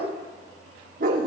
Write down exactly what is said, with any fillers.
(no speech)